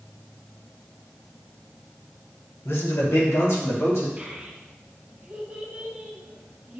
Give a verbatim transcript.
Listen to the big guns from the boats.